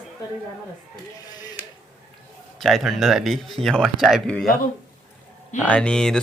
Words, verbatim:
तरी जाणार असते. चाय थंड झाली, जेव्हा चाय पिऊया. आणि